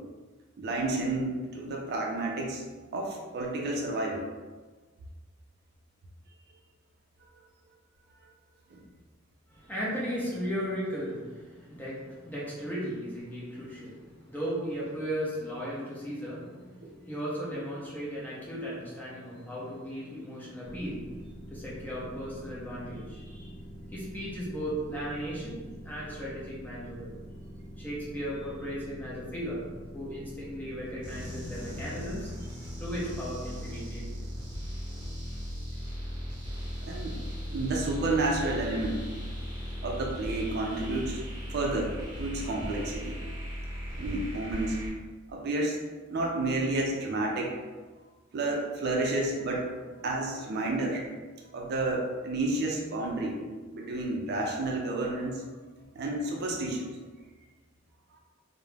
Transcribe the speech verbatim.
blinds him to the pragmatics of political survival. Anthony's lyrical dex- dexterity is indeed crucial. Though he appears loyal to Caesar, he also demonstrates an acute understanding of how to wield emotional appeal to secure personal advantage. His speech is both lamination and strategic maneuver. Shakespeare portrays him as a figure who instinctively recognizes the mechanisms through which power can be retained. And the supernatural element of the play contributes further to its complexity. The omens appears not merely as dramatic flour- flourishes but as reminder of the tenacious boundary between rational governance and superstitions.